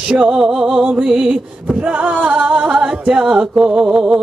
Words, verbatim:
що ми, браття,